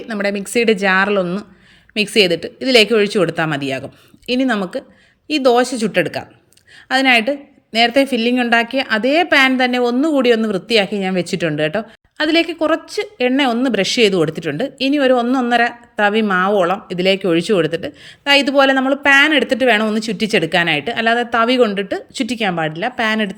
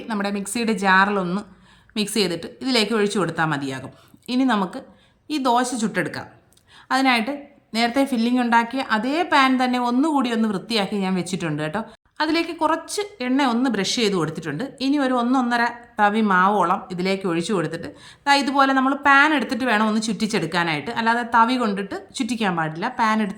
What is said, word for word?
നമ്മുടെ മിക്സിയുടെ ജാറിലൊന്ന് മിക്സ് ചെയ്തിട്ട് ഇതിലേക്ക് ഒഴിച്ചു കൊടുത്താൽ മതിയാകും. ഇനി നമുക്ക് ഈ ദോശ ചുട്ടെടുക്കാം. അതിനായിട്ട് നേരത്തെ ഫില്ലിംഗ് ഉണ്ടാക്കിയ അതേ പാൻ തന്നെ ഒന്നുകൂടി ഒന്ന് വൃത്തിയാക്കി ഞാൻ വെച്ചിട്ടുണ്ട് കേട്ടോ. അതിലേക്ക് കുറച്ച് എണ്ണ ഒന്ന് ബ്രഷ് ചെയ്ത് കൊടുത്തിട്ടുണ്ട്. ഇനി ഒരു ഒന്നൊന്നര തവി മാവോളം ഇതിലേക്ക് ഒഴിച്ചു കൊടുത്തിട്ട് ഇതുപോലെ നമ്മൾ പാൻ എടുത്തിട്ട് വേണം ഒന്ന് ചുറ്റിച്ചെടുക്കാനായിട്ട്. അല്ലാതെ തവി കൊണ്ടിട്ട് ചുറ്റിക്കാൻ പാടില്ല. പാൻ എടുത്ത്